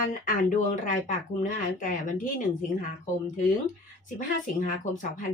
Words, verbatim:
การอ่านดวงรายปักษ์คุมเนื้อหาตั้งแต่วันที่หนึ่งสิงหาคมถึงสิบห้าสิงหาคมสองพัน